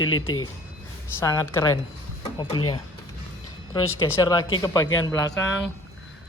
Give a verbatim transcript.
utility. Sangat keren mobilnya. Terus geser lagi ke bagian belakang.